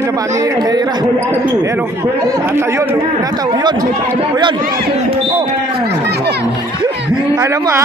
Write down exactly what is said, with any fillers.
Sa bani Keira. Ayan o. At ayun, nataw yun. O yan. Oh. Oh. Alam mo ha.